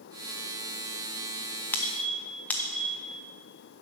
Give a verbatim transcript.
(no speech)